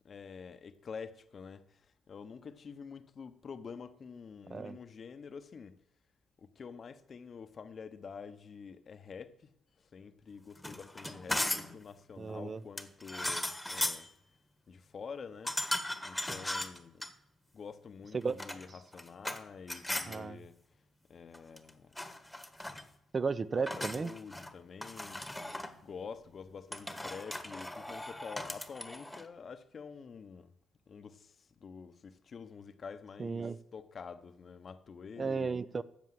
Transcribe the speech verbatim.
é, eclético, né? Eu nunca tive muito problema com É. nenhum gênero, assim. O que eu mais tenho familiaridade é rap. Sempre gostei bastante de rap, tanto nacional Aham. quanto é, de fora, né? Então, gosto Você, muito go- de Racionais, ah, de é, Você gosta de trap também? Atitude também. Gosto, gosto bastante de trap. Principalmente atual- atualmente, acho que é um, um dos, dos estilos musicais mais Sim. tocados, né? É, Matuê. então.